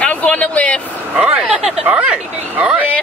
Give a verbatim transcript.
I'm going to lift. All right. All right. All right.